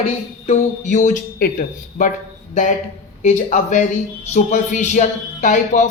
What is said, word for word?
to use it, but that is a very superficial type of